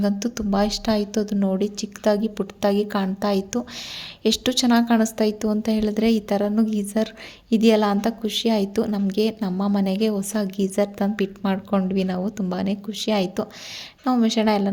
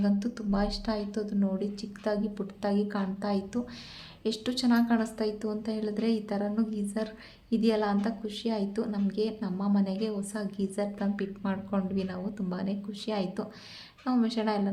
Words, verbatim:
ನನಗಂತೂ ತುಂಬ ಇಷ್ಟ ಆಯಿತು ಅದು ನೋಡಿ. ಚಿಕ್ಕದಾಗಿ ಪುಟ್ಟದಾಗಿ ಕಾಣ್ತಾ ಇತ್ತು. ಎಷ್ಟು ಚೆನ್ನಾಗಿ ಕಾಣಿಸ್ತಾ ಇತ್ತು ಅಂತ ಹೇಳಿದ್ರೆ ಈ ಥರನೂ ಗೀಝರ್ ಇದೆಯಲ್ಲ ಅಂತ ಖುಷಿ ಆಯಿತು. ನಮಗೆ ನಮ್ಮ ಮನೆಗೆ ಹೊಸ ಗೀಝರ್ ತಂದು ಫಿಟ್ ಮಾಡ್ಕೊಂಡ್ವಿ ನಾವು. ತುಂಬಾ ಖುಷಿ ಆಯಿತು. ನಾವು ಮಿಶ್ರಣ ಎಲ್ಲ